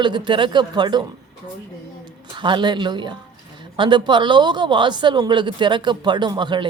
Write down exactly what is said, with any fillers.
உங்களுக்கு திறக்கப்படும். ஹல்லேலூயா. அந்த பரலோக வாசல் உங்களுக்கு திறக்கப்படும் மகளே.